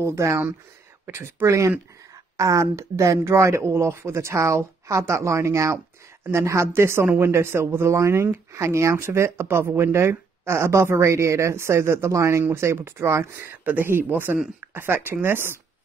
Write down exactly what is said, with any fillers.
all down, which was brilliant. And then dried it all off with a towel, had that lining out, and then had this on a windowsill with a lining hanging out of it above a window, uh, above a radiator, so that the lining was able to dry, but the heat wasn't affecting this.